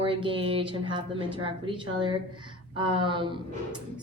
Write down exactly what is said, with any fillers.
more engaged and have them interact with each other. Um,